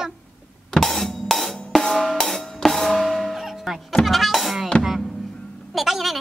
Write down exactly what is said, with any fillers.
Rồi, hai, hai, ba. Để tay như này này.